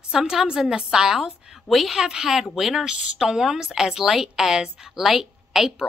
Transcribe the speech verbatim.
Sometimes in the South, we have had winter storms as late as late April.